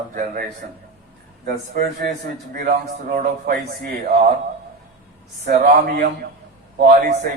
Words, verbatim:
generation. The species which belongs to the order of Phaceae are Ceramium, Polycyclium,